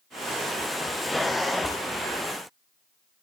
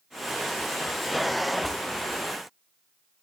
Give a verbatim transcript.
(no speech)